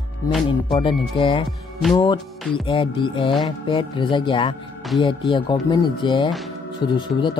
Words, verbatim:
แม่น important ถึงแก note ที เอ ดี เอ เป็ดหรือสักอย่าง dia dia government เจสุดสุด